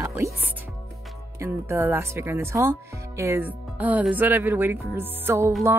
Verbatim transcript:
at least. And the last figure in this haul is, oh, this is what I've been waiting for for so long.